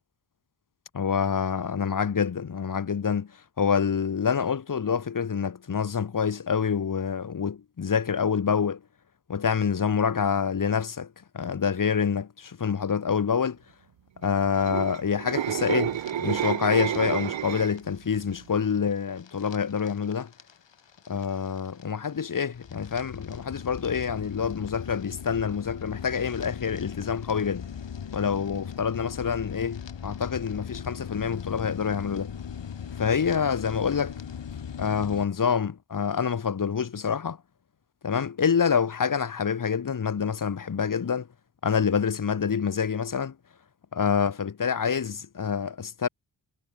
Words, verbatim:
هو انا معاك جدا، انا معاك جدا. هو اللي انا قلته اللي هو فكرة انك تنظم كويس قوي و... وتذاكر اول باول، وتعمل نظام مراجعة لنفسك. آه، ده غير انك تشوف المحاضرات اول باول. آه، هي حاجة تحسها ايه، مش واقعية شوية او مش قابلة للتنفيذ. مش كل الطلاب هيقدروا يعملوا ده. آه، ومحدش ايه يعني فاهم، محدش برضو ايه يعني اللي هو المذاكرة بيستنى. المذاكرة محتاجة ايه من الآخر؟ التزام قوي جدا. ولو افترضنا مثلا ايه، اعتقد ان مفيش خمسة في المية من الطلاب هيقدروا يعملوا ده. فهي زي ما اقولك، آه هو نظام آه انا مفضلهوش بصراحة. تمام، الا لو حاجة انا حاببها جدا، مادة مثلا بحبها جدا، انا اللي بدرس المادة دي بمزاجي مثلا. آه فبالتالي عايز آه استمتع